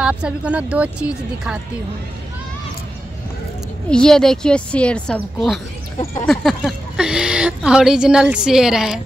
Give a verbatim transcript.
आप सभी को ना दो चीज़ दिखाती हूँ। ये देखिए शेर सबको ओरिजिनल शेर है।